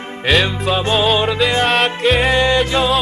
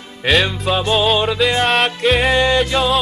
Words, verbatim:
en favor de aquellos